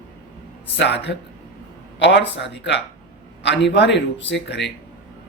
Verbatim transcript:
साधक और साधिका अनिवार्य रूप से करें।